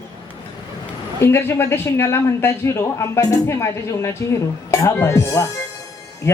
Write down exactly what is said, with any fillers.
इंग्रजीमध्ये शून्याला म्हणतात झिरो. अंबादास हे माझ्या जीवनाचे हिरो. हा वा.